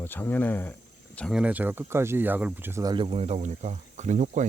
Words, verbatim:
작년에 작년에 제가 끝까지 약을 묻혀서 날려보내다 보니까 그런 효과가